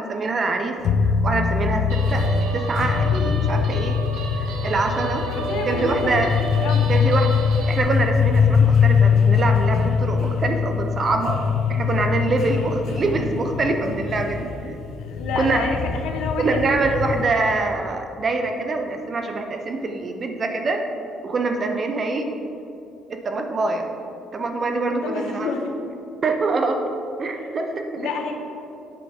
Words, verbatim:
مسمينها العريس، واحده مسمينها الستة التسعة مش عارفه ايه العشرة. كان في واحده كان في واحده احنا كنا راسمين اسماء مختلفه، بنلعب اللعبه بطرق مختلفه وبنصعبها. احنا كنا عاملين ليفل مخ... ليفلز مختلفه من اللعبه دي. كنا كنا بنعمل واحده دايره كده ونقسمها شبه تقسيمه البيتزا كده، وكنا مسمينها ايه؟ الطماطمايه. الطماطمايه دي برضه كنا بنلعبها. لا هي